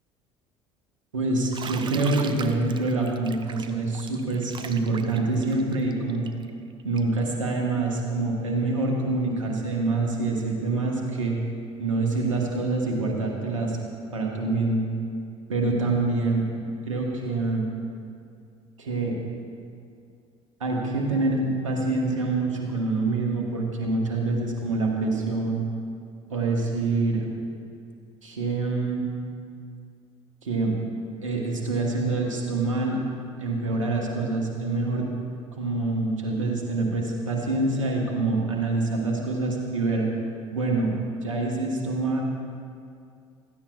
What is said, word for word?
Pues yo creo que, por ejemplo, la comunicación es súper importante siempre y como nunca está de más, como es mejor comunicarse de más y decir de más que no decir las cosas y guardártelas para tú mismo. Pero también creo que, ah, que hay que tener paciencia mucho con uno mismo porque muchas veces como la presión o decir que, mm, que eh, estoy haciendo esto mal empeora las cosas. Es mejor como muchas veces tener pues, paciencia y como analizar las cosas y ver, bueno, ya hice esto mal,